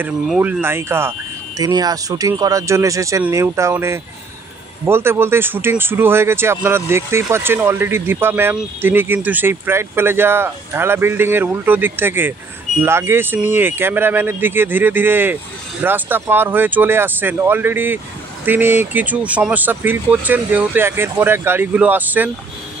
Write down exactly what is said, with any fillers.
এর মূল নায়িকা তিনি আজ শুটিং করার জন্য এসেছেন নিউ টাউনে। বলতে বলতে শুটিং শুরু হয়ে গেছে, আপনারা দেখতেই পাচ্ছেন অলরেডি দীপা ম্যাম তিনি কিন্তু সেই প্রাইড প্লাজা ঢালা বিল্ডিংয়ের উল্টো দিক থেকে লাগেজ নিয়ে ক্যামেরাম্যানের দিকে ধীরে ধীরে রাস্তা পার হয়ে চলে আসছেন। অলরেডি তিনি কিছু সমস্যা ফিল করছেন যেহেতু একের পর এক গাড়িগুলো আসছেন।